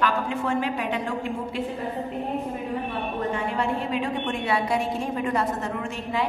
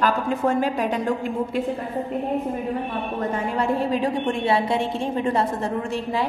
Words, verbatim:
आप अपने फ़ोन में पैटर्न लॉक रिमूव कैसे कर सकते हैं इस वीडियो में हम आपको बताने वाले हैं। वीडियो की पूरी जानकारी के लिए वीडियो लास्ट तक जरूर देखना है।